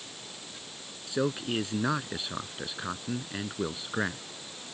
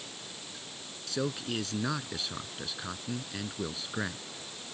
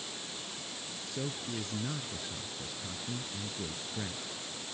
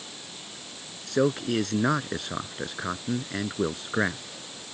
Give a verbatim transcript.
Silk is not as soft as cotton and will scrap.